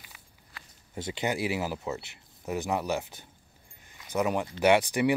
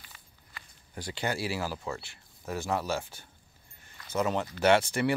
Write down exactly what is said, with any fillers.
There's a cat eating on the porch that is not left. So I don't want that stimulus.